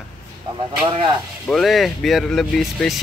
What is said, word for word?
Tambah telur nggak? Boleh, biar lebih spesial.